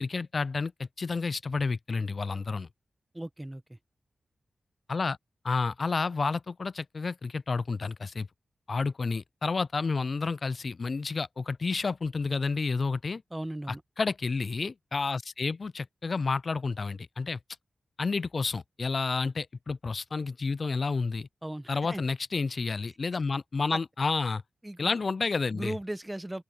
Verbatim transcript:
Cricket ఆడడానికి ఖచ్చితంగా ఇష్టపడే వ్యక్తులండి వాళ్ళందరూను. ఓకే అండి. ఓకే. అలా ఆ! అలా వాళ్ళతో కూడా చక్కగా క్రికెట్ ఆడుకుంటాను కాసేపు. ఆడుకొని తర్వాత మేమందరం కలిసి మంచిగా ఒక టీ షాప్ ఉంటుంది గదండీ! ఏదో ఒకటి. అవునండి. అవును. అక్కడికెళ్ళి కాసేపు చక్కగా మాట్లాడుకుంటామండి. అంటే అన్నిటి కోసం. ఎలా అంటే ఇప్పుడు ప్రస్తుతానికి జీవితం ఎలా ఉంది? అవును. తర్వాత నెక్స్ట్ ఏం చేయాలి? లేదా మన మనం పక్ ఆ! ఈ గు ఇలాంటివుంటాయి గదండీ! Group discussion